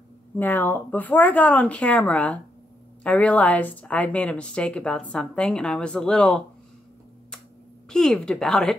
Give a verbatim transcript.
Now, before I got on camera, I realized I'd made a mistake about something, and I was a little peeved about it.